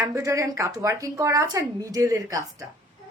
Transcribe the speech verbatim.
embroidery and cut working করা আছে, মিডলের কাজটা